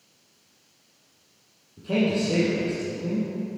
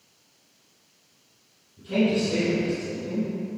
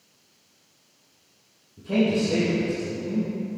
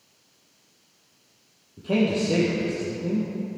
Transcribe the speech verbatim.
You came to see us, didn't you?